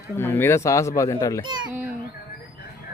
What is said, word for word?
మీద సాస్ బాగా తింటారులే.